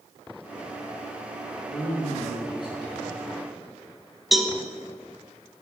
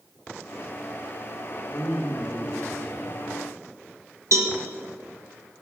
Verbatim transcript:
Mm.